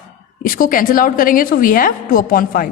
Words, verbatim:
इसको cancel out करेंगे, so we have two upon five.